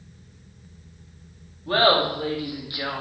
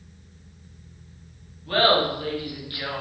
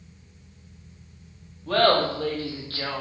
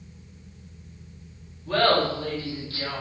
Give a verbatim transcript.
Well, ladies and gentlemen,